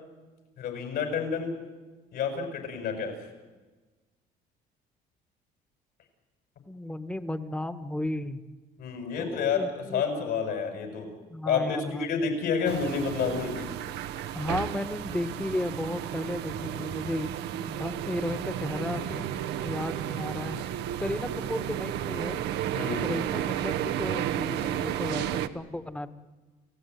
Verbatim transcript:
रवीना टंडन या फिर कैटरीना कैफ? मुन्नी बदनाम हुई। हम्म ये तो यार आसान सवाल है यार, ये तो हाँ आपने इसकी यार। वीडियो देखी है क्या, मुन्नी बदनाम हुई की? हाँ मैंने देखी है, बहुत पहले देखी थी। मुझे हीरोइन का चेहरा याद नहीं आ रहा है। करीना कपूर तो नहीं थी वो, रवीना टंडन ही तो, तो वैसे सॉन्ग को बना